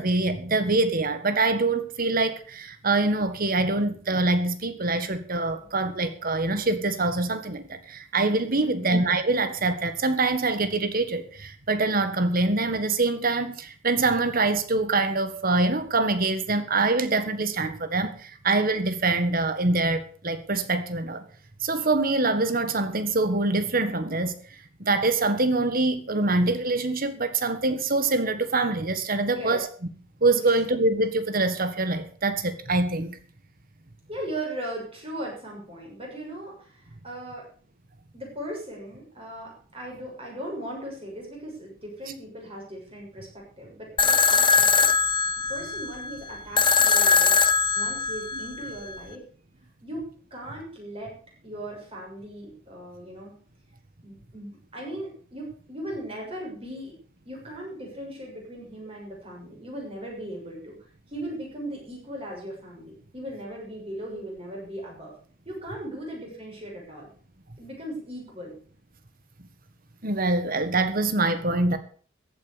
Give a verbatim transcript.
way the way they are. But I don't feel like, uh, you know okay, I don't uh, like these people, I should uh, con- like uh, you know shift this house or something like that. I will be with them, I will accept that. Sometimes I'll get irritated, but I'll not complain them. At the same time, when someone tries to kind of uh, you know come against them, I will definitely stand for them. I will defend uh, in their like perspective and all. So for me, love is not something so whole different from this. That is something only a romantic relationship, but something so similar to family, just another Yes. person who's going to live with you for the rest of your life. That's it, I think. Yeah, you're uh, true at some point, but you know, uh, the person, uh, I don't I don't want to say this because different people has different perspective, but if you ask me, the person when he's attached to your life, once he is into your life, you can't let your family, uh, you know I mean, you you will never be, you can't differentiate between him and the family. You will never be able to. He will become the equal as your family. He will never be below, he will never be above. You can't do the differentiate at all. It becomes equal. Well, well, that was my point.